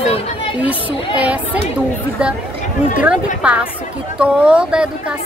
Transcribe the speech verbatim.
Isso é, sem dúvida, um grande passo que toda a educação